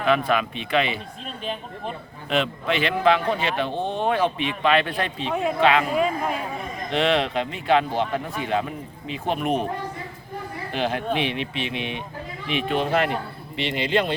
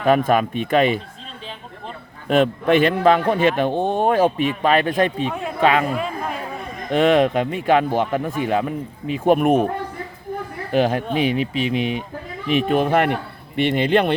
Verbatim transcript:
การสามปีไก่เออไปเห็นบางคนเฮ็ดน่ะโอ้ยเอาปีกปลายไปใส่ปีกกลางเออก็มีการบอกกันจังซี่ล่ะมันมีความรู้เออนี่นี่ปีกนี่นี่โจมท่านี่ปีกให้เลี้ยง